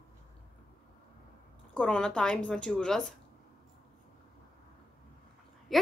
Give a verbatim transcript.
Korona time, znači užas.